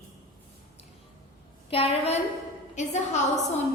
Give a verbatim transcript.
Caravan is a house on